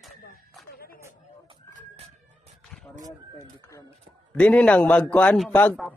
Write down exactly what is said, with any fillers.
Din hinang magkuan pag